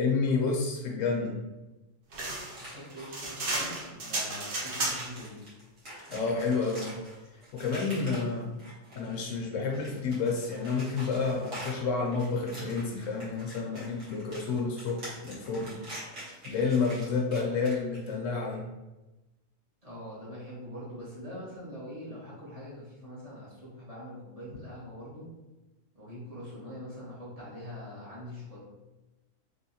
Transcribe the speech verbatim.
اني بص في الجنة. اه حلو قوي. وكمان آه، انا مش مش بحب الفطير بس، يعني انا ممكن بقى اخش بقى على المطبخ الفرنسي، فاهم؟ مثلا اجيب الكرواسون الصبح من الفرن، اللي هي المخبوزات بقى اللي هي المدلعة دي. اه ده بحبه برضو، بس ده مثلا لو ايه، لو هاكل حاجة خفيفة مثلا على الصبح بعمل كوباية القهوة برضو، واجيب كرواسوناية مثلا احط عليها عندي شوكولاتة.